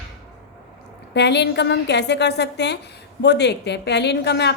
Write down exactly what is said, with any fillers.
पहली इनकम हम कैसे कर सकते हैं वो देखते हैं। पहली इनकम है